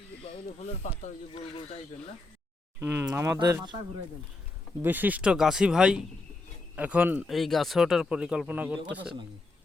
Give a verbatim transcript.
হুম আমাদের বিশিষ্ট গাছি ভাই এখন এই গাছে ওঠার পরিকল্পনা করতেছে।